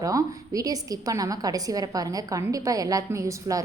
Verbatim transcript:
அப்புறம் video skip பண்ணாமல் கடைசி வரை பாருங்கள். கண்டிப்பாக எல்லாருக்குமே யூஸ்ஃபுல்லாக இருக்கும்.